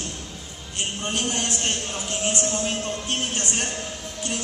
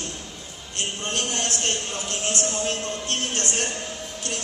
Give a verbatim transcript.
El problema es que lo que en ese momento tienen que hacer